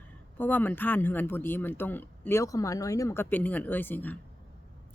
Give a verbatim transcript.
เพราะว่ามันผ่านเฮือนพอดีมันต้องเลี้ยวเข้ามาหน่อยนึงมันก็เป็นเฮือนเอ้ยสิค่ะ